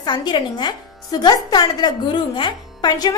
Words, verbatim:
சந்திரனுங்க, சுகஸ்தானத்துல குருங்க, பஞ்சம